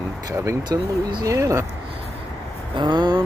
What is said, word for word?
Covington, Louisiana. Um,